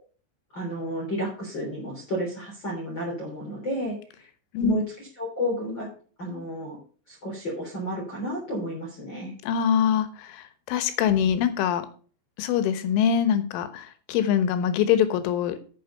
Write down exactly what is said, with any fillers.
あの、リラックスにもストレス発散にもなると思うので、うん。燃え尽き症候群が、あの、少し収まるかなと思いますね。ああ、確かになんか、そうですね、なんか気分が紛れること